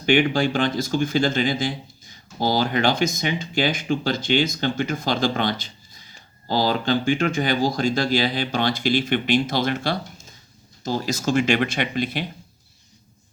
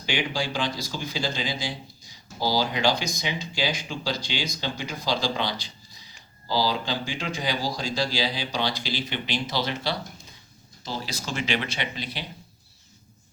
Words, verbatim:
Paid by branch, इसको भी फिलहाल रहने दें। और head office Saint cash to purchase computer for the branch, और कंप्यूटर जो है वो ख़रीदा गया है ब्रांच के लिए फिफ्टीन थाउजेंड का, तो इसको भी डेबिट साइड पे लिखें।